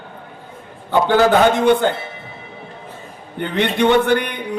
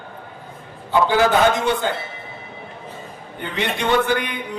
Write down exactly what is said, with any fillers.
आपल्याला दहा दिवस आहे, वीस दिवस जरी